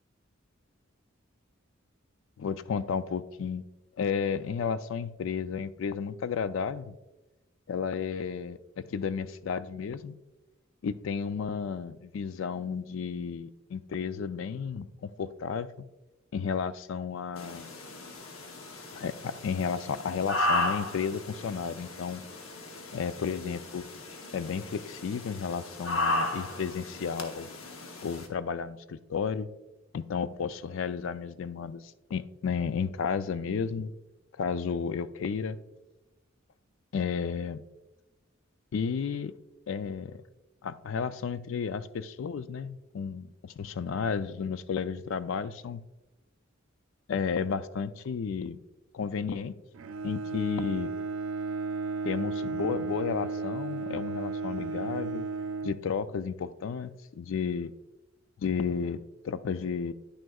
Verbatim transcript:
Vou te contar um pouquinho. É, em relação à empresa, é uma empresa muito agradável. Ela é aqui da minha cidade mesmo e tem uma visão de empresa bem confortável em relação a, a- em relação à relação, né, empresa-funcionário. Então, é, por exemplo, é bem flexível em relação a ir presencial ou trabalhar no escritório. Então, eu posso realizar minhas demandas em, né, em casa mesmo, caso eu queira. E é, a, a relação entre as pessoas, né, com os funcionários, os meus colegas de trabalho, são, é, é bastante conveniente, em que temos boa, boa relação, é uma relação amigável, de trocas importantes, de, de trocas de